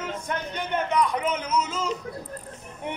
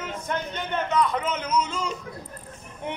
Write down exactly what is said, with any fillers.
سید بحرالعلوم